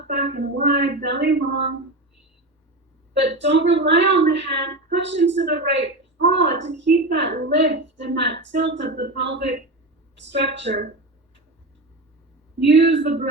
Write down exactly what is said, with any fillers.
back and wide, belly long. But don't rely on the hand. Push into the right paw to keep that lift and that tilt of the pelvic structure. Use the breath.